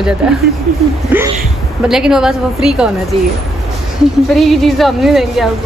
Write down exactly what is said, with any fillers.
जाता है लेकिन वो बस वो फ्री का होना चाहिए। फ्री की चीज़ तो हम नहीं देंगे आपको।